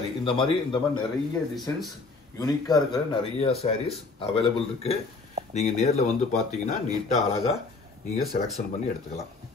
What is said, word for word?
இந்த மாதிரி இந்த மாதிரி நிறைய டிசைன்ஸ் யூனிக்கா இருக்கிற நிறைய sarees அவைலபிள் இருக்கு. நீங்க நேர்ல வந்து பாத்தீங்கன்னா நீட்டா அழகா நீங்க செலக்ஷன் பண்ணி எடுத்துக்கலாம்.